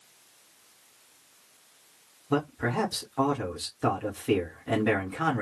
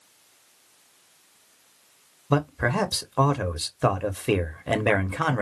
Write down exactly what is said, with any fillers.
But perhaps Otto's thought of fear, and Baron Conrad